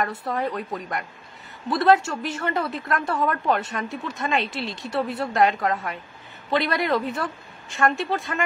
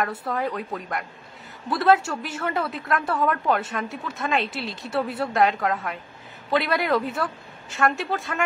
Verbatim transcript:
দ্বারস্থ হয় ওই পরিবার। বুধবার চব্বিশ ঘন্টা অতিক্রান্ত হওয়ার পর শান্তিপুর থানায় একটি লিখিত অভিযোগ দায়ের করা হয়। পরিবারের অভিযোগ, শান্তিপুর থানার